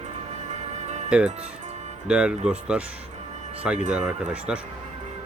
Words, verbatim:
Evet değerli dostlar, saygıdeğer arkadaşlar,